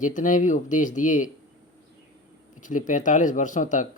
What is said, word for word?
जितने भी उपदेश दिए पिछले पैंतालीस वर्षों तक